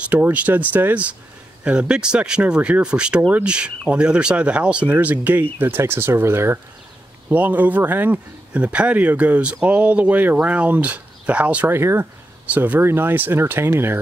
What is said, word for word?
storage shed stays, and a big section over here for storage on the other side of the house, and there's a gate that takes us over there. Long overhang, and the patio goes all the way around the house right here, so a very nice entertaining area.